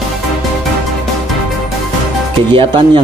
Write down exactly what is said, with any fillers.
Kegiatan yang